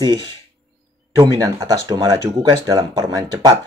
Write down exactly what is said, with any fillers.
masih dominan atas Domara Cuku guys dalam permain cepat.